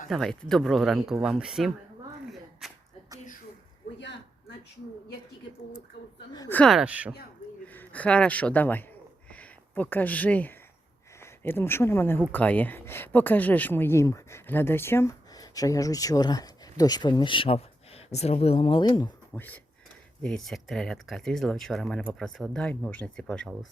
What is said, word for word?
Давайте, доброго ранку вам всім. Хорошо. Хорошо, давай. Покажи. Я думаю, що вона мене гукає. Покажи ж моїм глядачам, що я ж вчора дощ помішав. Зробила малину. Ось. Дивіться, як три рядка. Зрізала вчора, мене попросила, дай ножниці, пожалуйста.